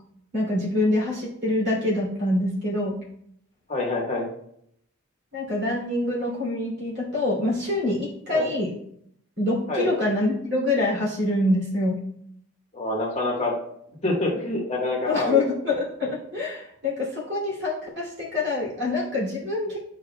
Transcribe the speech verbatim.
なんか自分で走ってるだけだったんですけど、はいはいはい。なんかランニングのコミュニティだと、まあ、週に1はい。回6キロはい。かななキロぐらい走るんですよ。あー、なかなかなかなかハードですね。なんかそこに参加してから、あ、なんか自分結